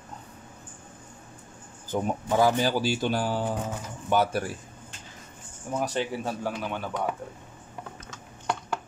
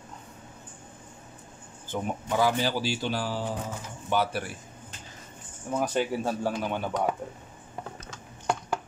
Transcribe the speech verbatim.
So marami ako dito na battery. Yung mga second hand lang naman na battery.